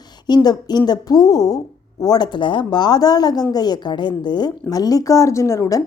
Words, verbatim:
இந்த இந்த பூ ஓடத்தில் பாதாள கங்கையை கடைந்து மல்லிகார்ஜுனருடன்